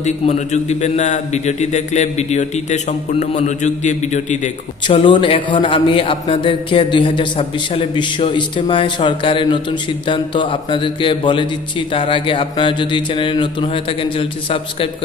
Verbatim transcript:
অধিক মনোযোগ দিবেন না, ভিডিওটি দেখলে ভিডিওটিতে সম্পূর্ণ মনোযোগ দিয়ে ভিডিওটি দেখুন। চলুন এখন আমি আপনাদেরকে দুই হাজার ছাব্বিশ সালে বিশ্ব ইজতেমায় সরকারের নতুন সিদ্ধান্ত আপনাদেরকে বলে দিচ্ছি। তার আগে আপনারা যদি চ্যানেলে নতুন হয়ে থাকেন চ্যানেলটি সাবস্ক্রাইব